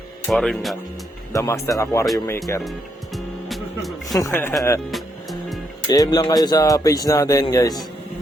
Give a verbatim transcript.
Aquarium yan. The Master Aquarium Maker. P M lang kayo sa page natin guys.